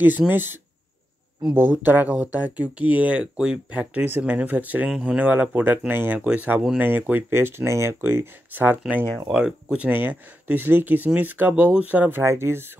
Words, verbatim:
किशमिश बहुत तरह का होता है, क्योंकि ये कोई फैक्ट्री से मैन्युफैक्चरिंग होने वाला प्रोडक्ट नहीं है, कोई साबुन नहीं है, कोई पेस्ट नहीं है, कोई शार्प नहीं है और कुछ नहीं है। तो इसलिए किशमिश का बहुत सारा वैराइटीज़